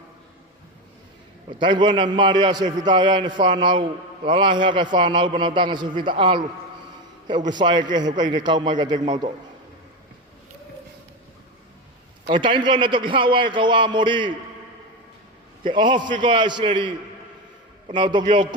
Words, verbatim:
Taipuna Maria se fita ya ne whanau, lala hea kai whanau panau tanga se fita alu. He uke whaeke, he uke i ne kaumai ka teki mauto. O taipuna toki hawa e ka wā mori, ke ohofi koa Israeli, panau toki o